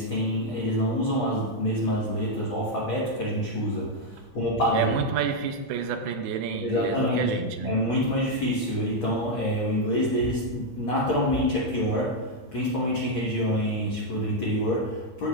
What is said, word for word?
têm, eles não usam as mesmas letras, o alfabeto que a gente usa como padrão. É muito mais difícil para eles aprenderem inglês do que a gente, né? É muito mais difícil, então é, o inglês deles naturalmente é pior, principalmente em regiões tipo, do interior,